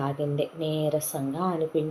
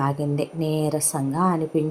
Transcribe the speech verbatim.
తాగింది. నీరసంగా అనిపించింది.